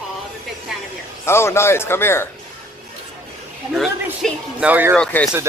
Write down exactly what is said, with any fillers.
Oh, I'm a big fan of yours. Oh, nice. Come here. I'm you're, a little bit shaky. No, sorry. You're okay. Sit down.